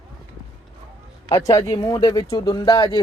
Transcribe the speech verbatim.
ਅੱਛਾ ਜੀ, ਮੂੰਹ ਦੇ ਵਿੱਚੋਂ ਦੁੰਦਾ ਜੀ